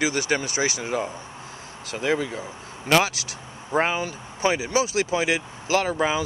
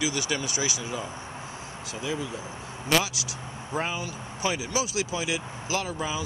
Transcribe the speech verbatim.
do this demonstration at all. So there we go. Notched, round, pointed. Mostly pointed, a lot of rounds.